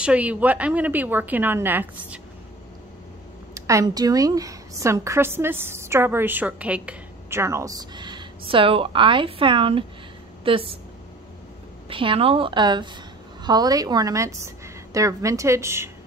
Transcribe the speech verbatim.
Show you what I'm going to be working on next. I'm doing some Christmas strawberry shortcake journals. So I found this panel of holiday ornaments. They're vintage